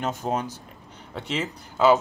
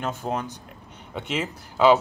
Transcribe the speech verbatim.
of wands. Okay, uh,